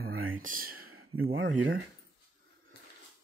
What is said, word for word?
All right, new water heater.